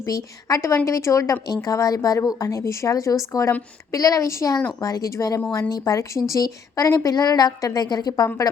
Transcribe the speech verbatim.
అటువంటివి చూడడం, ఇంకా వారి బరువు అనే విషయాలు చూసుకోవడం, పిల్లల విషయాలను వారికి జ్వరము అన్నీ పరీక్షించి వారిని పిల్లల డాక్టర్ దగ్గరికి పంపడం,